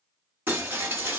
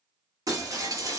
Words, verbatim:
(no speech)